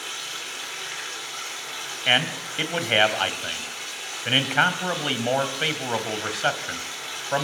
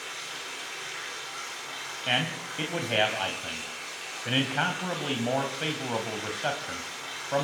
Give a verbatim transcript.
And it would have, I think, an incomparably more favorable reception